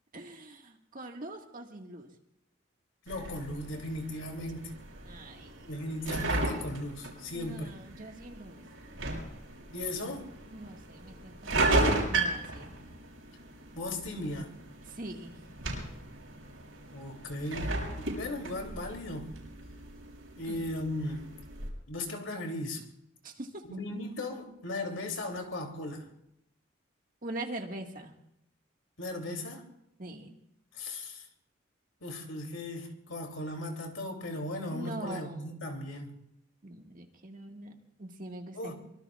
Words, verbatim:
¿Con luz o sin luz? No, con luz, definitivamente. Ay, Definitivamente con luz, siempre. no, yo sin luz. ¿Y eso? No sé, me cuesta mucho así. Vos tímida. Sí. Ok. Bueno, igual, válido. Eh, ¿Vos qué preferís? ¿Un vinito, una cerveza o una Coca-Cola? Una cerveza. ¿Una cerveza? Sí. Uf, es que Coca-Cola mata todo, pero bueno, vamos por la No. cerveza también. No, yo quiero una. Sí, me gusta. Oh,